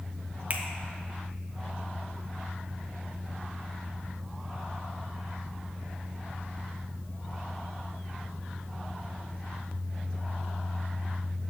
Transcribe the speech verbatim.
(no speech)